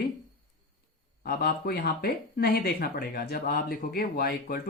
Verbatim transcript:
अब आपको यहाँ पे नहीं देखना पड़ेगा। जब आप लिखोगे y इक्वल टू